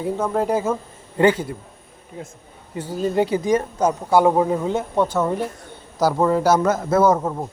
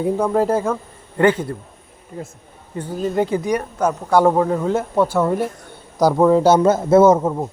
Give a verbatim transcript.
কিন্তু আমরা এটা এখন রেখে দেব, ঠিক আছে? কিছুদিন রেখে দিয়ে তারপর কালো বর্ণের হইলে পচা হইলে তারপরে এটা আমরা ব্যবহার করব।